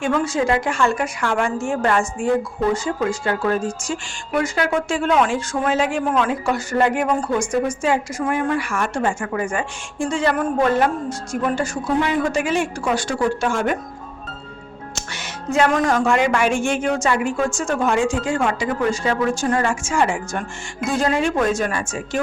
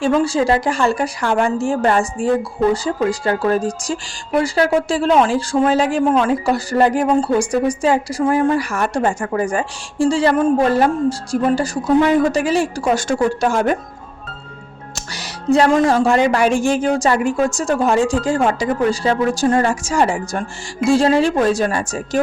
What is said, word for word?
এবং সেটাকে হালকা সাবান দিয়ে ব্রাশ দিয়ে ঘষে পরিষ্কার করে দিচ্ছি। পরিষ্কার করতে এগুলো অনেক সময় লাগে এবং অনেক কষ্ট লাগে এবং ঘষতে ঘষতে একটা সময় আমার হাত ব্যথা করে যায়, কিন্তু যেমন বললাম জীবনটা সুখময় হতে গেলে একটু কষ্ট করতে হবে। যেমন ঘরের বাইরে গিয়ে কেউ চাকরি করছে তো ঘরে থেকে ঘরটাকে পরিষ্কার পরিচ্ছন্ন রাখছে আর একজন, দুজনেরই প্রয়োজন আছে। কেউ